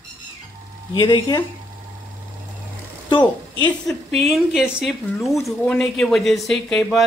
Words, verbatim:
ये देखिए, तो इस पिन के सिर्फ लूज होने की वजह से कई बार